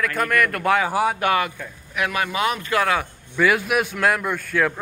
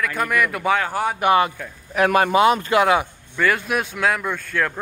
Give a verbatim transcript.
to come in to buy a hot dog, and my mom's got a business membership.